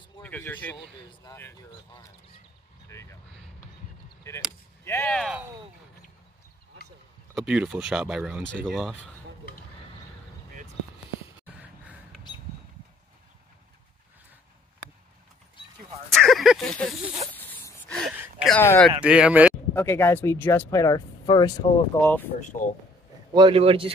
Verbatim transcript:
It's more because of your shoulders, hitting, not yeah. your arms. There you go. Hit it. Yeah! Whoa. Awesome. A beautiful shot by Rowan Sigaloff. Too hard. God damn it. Okay guys, we just played our first hole of golf. First hole. What, what did you